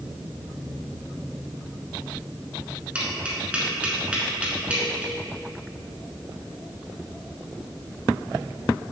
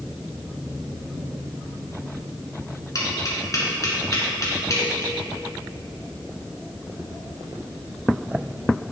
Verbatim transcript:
(no speech)